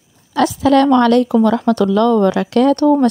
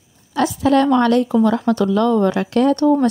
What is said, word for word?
السلام عليكم ورحمة الله وبركاته.